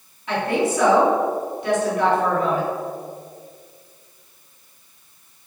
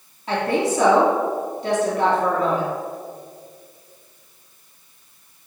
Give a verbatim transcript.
I think so. Destin thought for a moment.